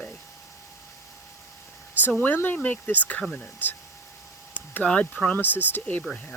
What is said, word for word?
So when they make this covenant, God promises to Abraham